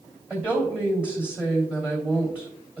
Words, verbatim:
I don't mean to say that I won't